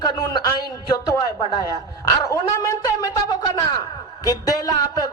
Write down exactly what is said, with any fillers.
कानून आइन जोतवाय बड़ाया और उन्हें मेनते मेता बोकना कि देला पे